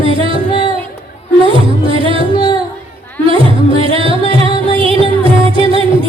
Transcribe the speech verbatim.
ராம ராம ராம ராம ராம ராம ராம எனும் ராஜமந்திரம்